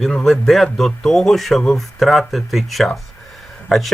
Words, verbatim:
він веде до того, що ви втратите час. А